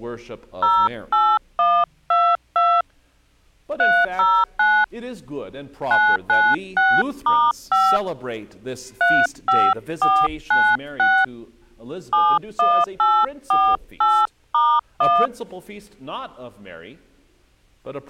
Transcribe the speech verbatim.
worship of Mary. But in fact, it is good and proper that we Lutherans celebrate this feast day, the visitation of Mary to Elizabeth, and do so as a principal feast. A principal feast not of Mary, but a